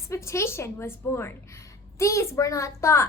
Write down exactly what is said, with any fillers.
expectation was born. These were not thoughts.